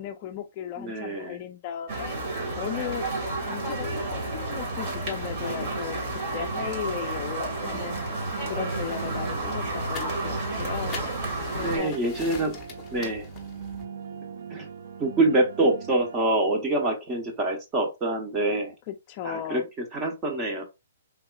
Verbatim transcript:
내 골목길로 한참 네. 달린 다음에 어느 단체가 지점에서라도 그때 하이웨이에 올라타는 그런 전략을 많이 쓰셨다고 느꼈고요. 네, 예전에는 네 구글 맵도 없어서 어디가 막히는지도 알 수도 없었는데 그쵸. 아, 그렇게 살았었네요.